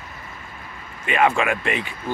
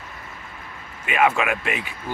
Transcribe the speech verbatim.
Yeah, I've got a big